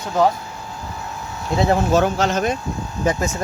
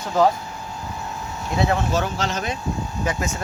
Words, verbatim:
একশো দশ। এটা যখন গরমকাল হবে ব্যাক প্রেসার